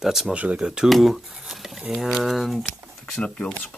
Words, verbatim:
That smells really good too. And fixing up the old supply.